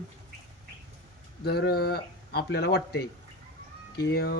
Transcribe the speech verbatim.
जर आपल्याला वाटते की